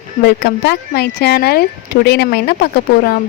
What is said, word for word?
Welcome back my channel. Today நம்ம என்ன பார்க்க போகிறோம்